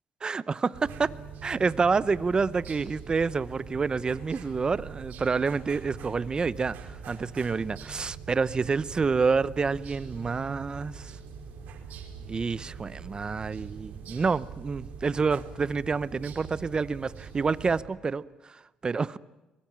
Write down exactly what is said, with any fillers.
Estaba seguro hasta que dijiste eso, porque bueno, si es mi sudor, eh, probablemente escojo el mío y ya, antes que mi orina. Pero si es el sudor de alguien más. Ish, madre. No, mm, el sudor, definitivamente, no importa si es de alguien más. Igual que asco, pero, pero,